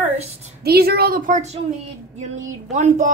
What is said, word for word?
First, these are all the parts you'll need. You'll need one ball.